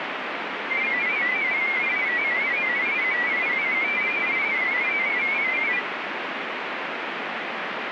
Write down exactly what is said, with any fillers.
(no speech)